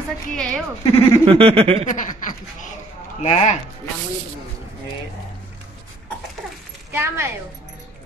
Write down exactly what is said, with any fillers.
Sakit ayo. Lah. Langun itu. Eh. क्या मैं हो?